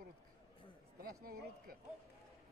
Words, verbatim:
Страшна уродка.